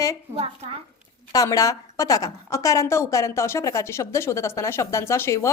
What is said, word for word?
तांबडा पताका. अकारांत उकारांत अशा प्रकारचे शब्द शोधत असताना शब्दांचा शेवट